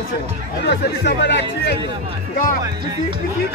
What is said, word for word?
Você sabe lá,